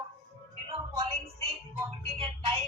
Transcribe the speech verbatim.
you know, falling sick, vomiting at night.